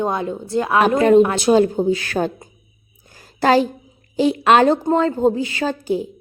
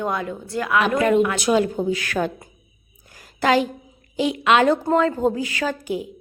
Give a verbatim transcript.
আলো, যে আলোর উজ্জ্বল ভবিষ্যৎ। তাই এই আলোকময় ভবিষ্যৎকে